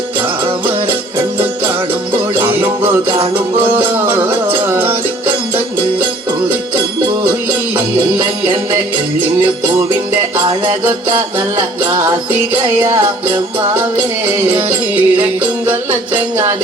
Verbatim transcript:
താമര കണ്ണും കാണുമ്പോൾ കാണുമ്പോ കാണുമ്പോ കണ്ടങ്ങ് കൊതിച്ചും പോയി. അങ്ങനെ എല്ലിന് പൂവിന്റെ അഴകൊത്ത നല്ല നാസികയാ ബ്രഹ്മാവേ കിഴക്കും കൊല്ല ചങ്ങാതി